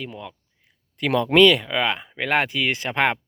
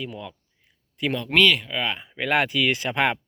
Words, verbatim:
ที่หมอกที่หมอกมีเออเวลาที่สภาพ